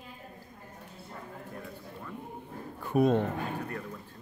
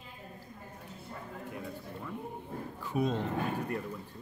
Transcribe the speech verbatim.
Okay, that's one. Cool. Do the other one too.